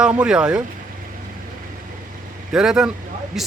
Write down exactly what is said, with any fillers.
Yağmur yağıyor. Dereden bir